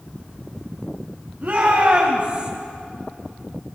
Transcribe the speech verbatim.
Lance!